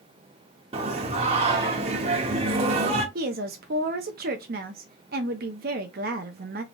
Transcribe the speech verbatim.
He is as poor as a church mouse, and would be very glad of the mutton.